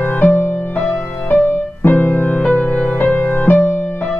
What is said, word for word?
(no speech)